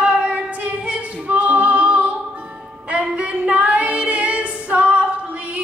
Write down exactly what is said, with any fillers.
heart is full and the night